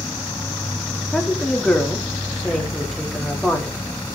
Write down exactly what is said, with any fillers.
Presently a girl, saying to the chief in her bonnet,